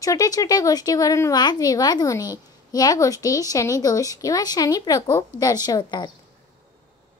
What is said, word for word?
छोट्या छोट्या गोष्टीवरून वादविवाद होणे ह्या गोष्टी शनिदोष किंवा शनी प्रकोप दर्शवतात.